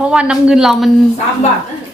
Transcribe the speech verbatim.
เพราะว่าน้ำเงินเรามันสามบาท